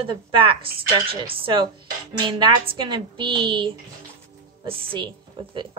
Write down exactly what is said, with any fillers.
the back stretches. So, I mean, that's going to be, let's see, with it, if